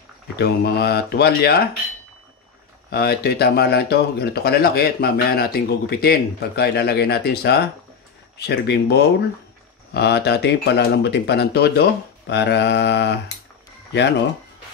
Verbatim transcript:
Itong mga tuwalya, uh, ito'y tama lang ito, ganito kalalaki at mamaya natin gugupitin pagka ilalagay natin sa serving bowl. Uh, at ating palalambutin pa ng todo para yan o. Oh,